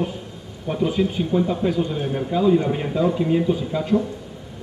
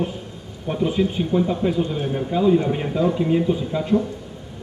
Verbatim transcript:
cuatrocientos cincuenta pesos en el mercado y el abrillantador quinientos y cacho.